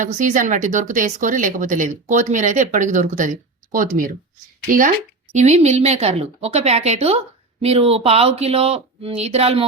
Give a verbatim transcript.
నాకు సీజన్ బట్టి దొరికితే వేసుకోరు, లేకపోతే లేదు. కొత్తిమీర అయితే ఎప్పటికీ దొరుకుతుంది కొత్తిమీర. ఇక ఇవి మిల్ మేకర్లు. ఒక ప్యాకెట్ మీరు పావు కిలో ఇతరాలు